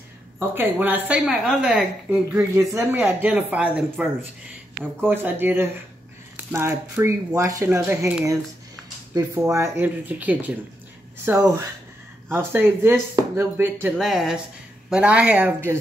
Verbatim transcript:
Okay, when I say my other ingredients, let me identify them first. And of course, I did a, my pre-washing of the hands before I entered the kitchen. So I'll save this little bit to last, but I have just